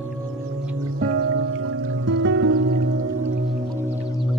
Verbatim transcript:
(no speech)